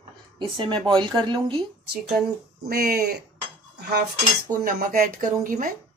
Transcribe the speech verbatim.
इसे मैं बॉईल कर लूंगी। चिकन में हाफ टी स्पून नमक ऐड करूंगी मैं।